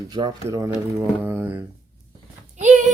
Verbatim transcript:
We dropped it on everyone.